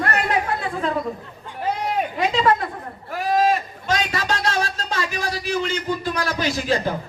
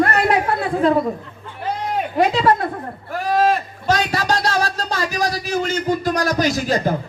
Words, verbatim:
नाही नाही पन्नास हजार बघ येते पन्नास हजार बाई थांबा गावातलं माझी वाजत एवढी कोण तुम्हाला पैसे देतात